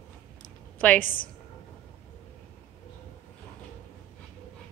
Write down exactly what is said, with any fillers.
Place.